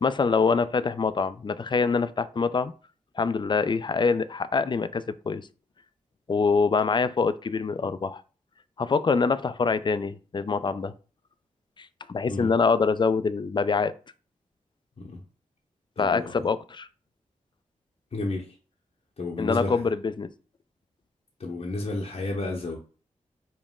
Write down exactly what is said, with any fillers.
مثلا لو انا فاتح مطعم، نتخيل ان انا فتحت مطعم، الحمد لله ايه، حقق حقق لي مكاسب كويسه، وبقى معايا فائض كبير من الارباح. هفكر ان انا افتح فرع تاني للمطعم ده، بحيث ان مم. انا اقدر ازود المبيعات مم. تمام. فاكسب اكتر، جميل. طب ان انا وبالنسبة اكبر البيزنس. طب وبالنسبة للحياة بقى الزوجية؟